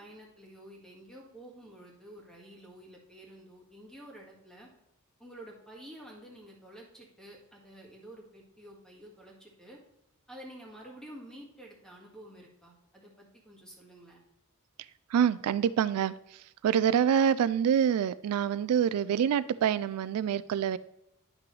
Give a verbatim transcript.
பயணத்திலயோ, இல்ல எங்கேயோ போகும்பொழுது ஒரு ரயிலோ, இல்ல பேருந்தோ எங்கேயோ ஒரு இடத்துல உங்களோட பைய வந்து நீங்க தொலைச்சிட்டு, அத ஏதோ ஒரு பெட்டியோ, பையோ தொலைச்சிட்டு, அத நீங்க மறுபடியும் மீட்டெடுத்த அனுபவம் இருக்கா? அத பத்தி கொஞ்சம் சொல்லுங்களேன். ஆ கண்டிப்பாங்க. ஒரு தடவ வந்து நான் வந்து ஒரு வெளிநாட்டு பயணம் வந்து மேற்கொள்ள வே